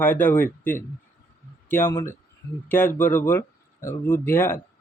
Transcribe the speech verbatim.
फायदा होईल ते त्यामुळे त्याचबरोबर हृदया